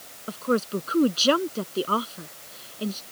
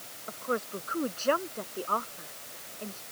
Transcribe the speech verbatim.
Of course, Buku jumped at the offer, and he